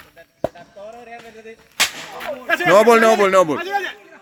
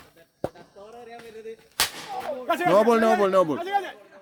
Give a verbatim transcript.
No ball, no ball, no ball.